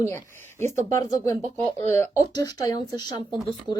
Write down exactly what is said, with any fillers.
Nie. Jest to bardzo głęboko y, oczyszczający szampon do skóry.